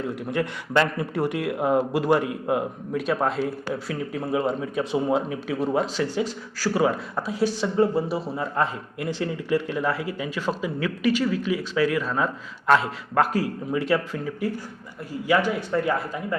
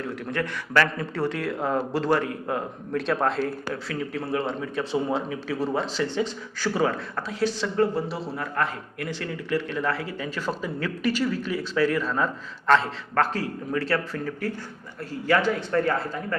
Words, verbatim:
होती. म्हणजे bank Nifty होती बुधवारी, मिड कॅप आहे, फिन निफ्टी मंगळवार, मिड कॅप सोमवार, निफ्टी गुरुवार, सेन्सेक्स शुक्रवार. आता हे सगळं बंद होणार आहे. एन एस सीने डिक्लेअर केलेलं आहे की त्यांची फक्त निफ्टीची विकली एक्सपायरी राहणार आहे. बाकी मिड कॅप, फिन निफ्टी या ज्या एक्सपायरी आहेत आणि